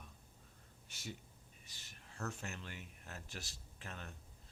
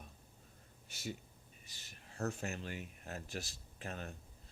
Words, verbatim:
she, she her family had just kind of